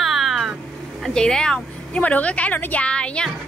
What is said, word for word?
Anh chị thấy không? Nhưng mà được cái cái là nó dài nha.